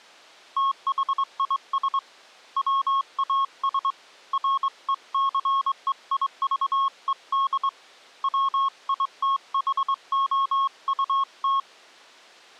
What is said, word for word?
(no speech)